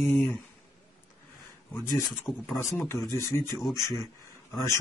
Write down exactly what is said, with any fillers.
И вот здесь вот сколько просмотров, здесь видите общий расчет.